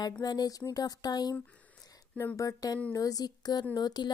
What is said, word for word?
bad management of time. Number ten, no zikr, no tilawat.